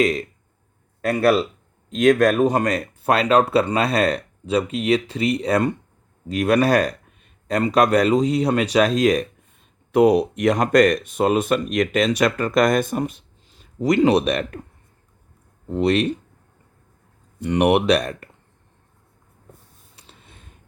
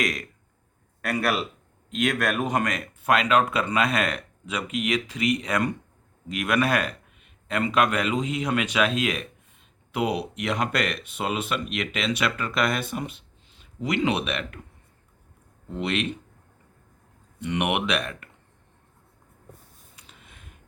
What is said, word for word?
Angle ये value हमें find out करना है, जबकि ये थ्री एम गिवन है, एम का वैल्यू ही हमें चाहिए। तो यहाँ पे सॉल्यूशन ये टेन चैप्टर का है sums. We know that we know that